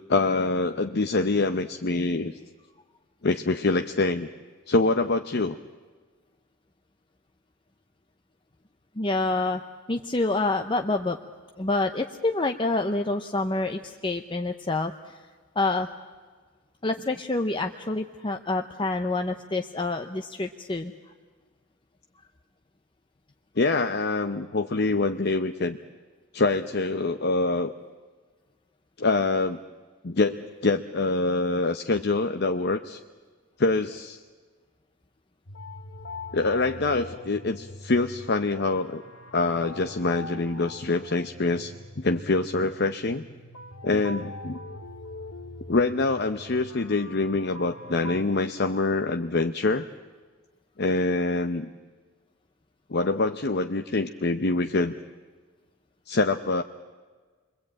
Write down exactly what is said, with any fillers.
Uh, this idea makes me makes me feel like staying. So what about you? Yeah, me too. Uh, but but but but it's been like a little summer escape in itself. Uh, let's make sure we actually pl- uh, plan one of this uh this trip too. Yeah, um, hopefully one day we could try to uh, uh, get get uh, a schedule that works. Because right now, if it, it feels funny how uh, just imagining those trips and experience can feel so refreshing. And right now, I'm seriously daydreaming about planning my summer adventure. And what about you? What do you think? Maybe we could set up a